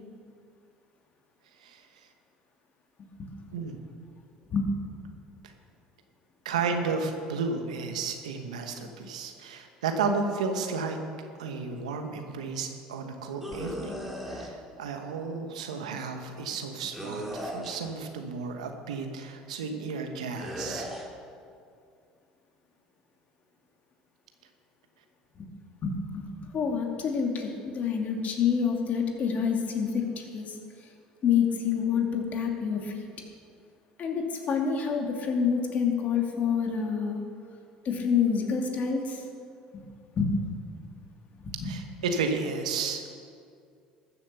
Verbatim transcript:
Kind of Blue is a masterpiece. That album feels like a warm embrace on a cold evening. I also have a soft spot for some of the more upbeat swing era jazz. Oh, absolutely. The energy of that era is infectious. Makes you want to tap your feet. And it's funny how different moods can call for uh, different musical styles. It really is.